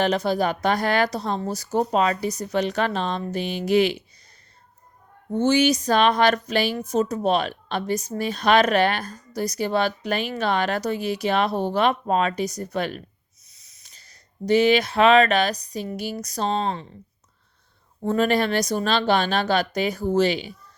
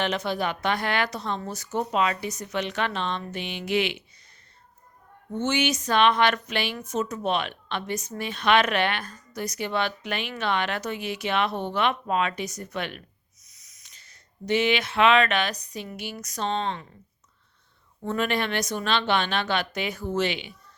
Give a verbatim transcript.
लफ्ज़ आता है तो हम उसको पार्टिसिपल का नाम देंगे। We saw her playing football, अब इसमें हर है तो इसके बाद प्लेइंग आ रहा है तो ये क्या होगा, पार्टिसिपल। दे हर्ड अस सिंगिंग सॉन्ग, उन्होंने हमें सुना गाना गाते हुए।